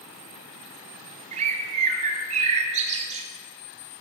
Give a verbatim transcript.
(no speech)